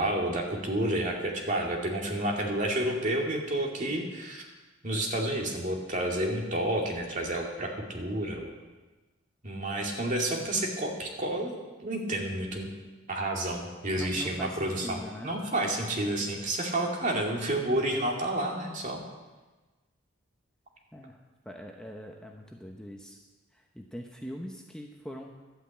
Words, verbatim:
ou da cultura, já que é tipo, ah, vai pegar um filme lá que é do leste europeu e eu tô aqui nos Estados Unidos, então vou trazer um toque, né? Trazer algo pra cultura. Mas quando é só pra ser copia e cola, não entendo muito a razão de Não, não existir uma faz sentido, produção. né? Não faz sentido assim, que você fala, cara, o filme o original tá lá, né? Só. É, é, é, é muito doido isso. E tem filmes que foram